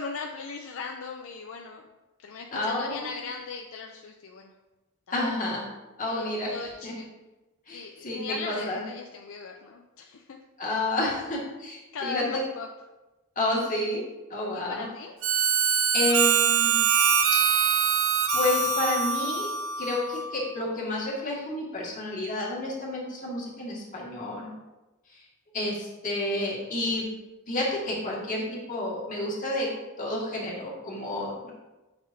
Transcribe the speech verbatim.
una playlist random y bueno, terminé escuchando a Ariana Oh, Grande y Taylor Swift y bueno, está ajá. Oh, todo, mira, todo qué chill. Y sí, ni qué hablar de, de cosa. Justin Bieber, ¿no? Ah, Cada vez más fíjate pop. oh, sí. Oh, ¿Y para wow. ti? Em, pues, para mí, creo que que lo que más refleja mi personalidad, honestamente, es la música en español. Este, y fíjate que cualquier tipo me gusta de todo género, como